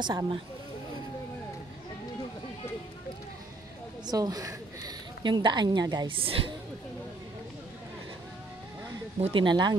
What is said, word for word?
kasama. So, yung daan niya guys. Buti na lang